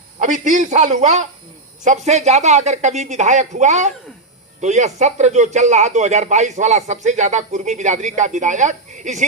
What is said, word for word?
अभी तीन साल हुआ, सबसे ज्यादा अगर कभी विधायक हुआ तो यह सत्र जो चल रहा दो हजार बाईस वाला सबसे ज्यादा कुर्मी बिरादरी का विधायक इसी